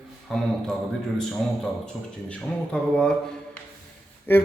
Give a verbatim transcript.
hamam otağıdır. Görürsünüz, hamam otağı çox geniş hamam otağı var.